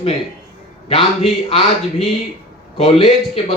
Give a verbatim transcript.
में गांधी आज भी कॉलेज के